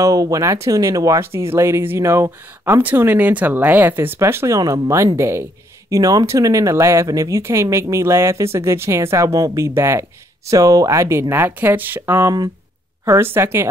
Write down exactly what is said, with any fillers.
So when I tune in to watch these ladies, you know, I'm tuning in to laugh, especially on a Monday. You know, I'm tuning in to laugh. And if you can't make me laugh, it's a good chance I won't be back. So I did not catch um her second